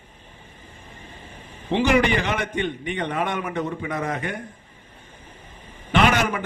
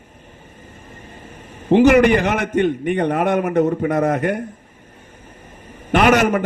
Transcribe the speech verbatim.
உங்களுடைய காலத்தில் நீங்கள் நாடாளுமன்ற உறுப்பினராக நாடாளுமன்ற